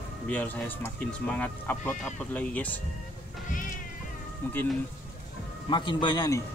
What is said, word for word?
biar saya semakin semangat upload-upload lagi guys. Mungkin makin banyak nih